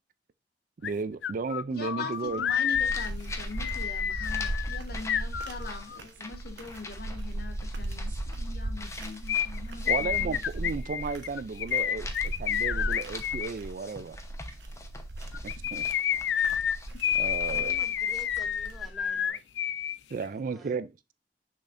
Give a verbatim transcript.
để don't let them they need to go mai ni ka tan kan mutu ya maha ya ban ya tala mutu don jamani hina ka tan ya mutu wala mo mo pom hay tan bugulo e sande bugulo A P A whatever uh yeah I'm a great